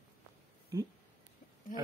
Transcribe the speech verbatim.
Hmm?